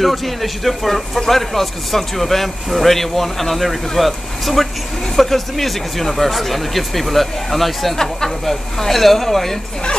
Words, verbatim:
thirteen they should do for, for right across, because it's on two F M, sure. Radio one, and on Lyric as well. So we're, because the music is universal and it gives people a, a nice sense of what we're about. Hi. Hello, how are you?